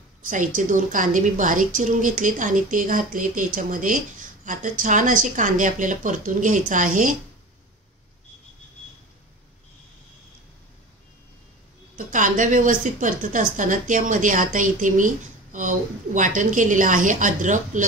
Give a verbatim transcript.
साईडचे दोन कांदे मी बारीक चिरून घेतलेत आणि ते घातले त्याच्यामध्ये। आता छान असे कांदे आपल्याला परतून घ्यायचा आहे। तर कांदा व्यवस्थित परतत असताना त्यामध्ये आता इथे मी वाटण केलेलं आहे अद्रक